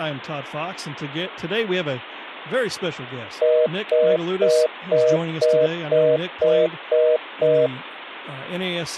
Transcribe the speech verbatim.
I'm Todd Fox, and to get, today we have a very special guest. Nick Megaludis is joining us today. I know Nick played in the uh, N A S